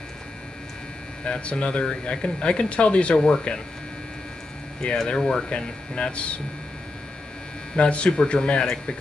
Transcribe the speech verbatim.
That's another. I can I can tell these are working. Yeah, they're working, and that's not super dramatic because